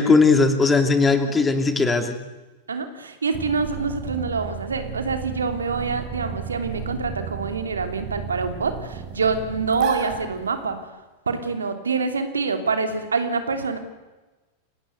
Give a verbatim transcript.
con esas, o sea, enseña algo que ella ni siquiera hace. Ajá. Y es que nosotros, nosotros no lo vamos a hacer. O sea, si yo me voy a, digamos, si a mí me contratan como ingeniero ambiental para un bot, yo no voy a hacer un mapa, porque no tiene sentido. Para eso hay una persona